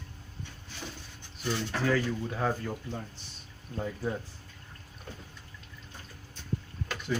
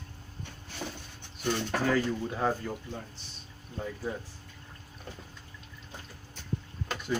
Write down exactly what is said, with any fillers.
So there you would have your plants like that. So